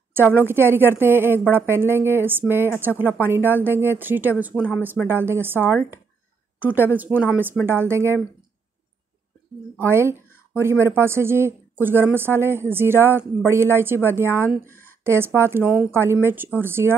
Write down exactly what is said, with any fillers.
चावलों की तैयारी करते हैं। एक बड़ा पैन लेंगे, इसमें अच्छा खुला पानी डाल देंगे। थ्री टेबलस्पून हम इसमें डाल देंगे साल्ट, टू टेबलस्पून हम इसमें डाल देंगे ऑयल, और ये मेरे पास है जी कुछ गरम मसाले, ज़ीरा, बड़ी इलायची, बादियान, तेज़पात, लौंग, काली मिर्च और ज़ीरा।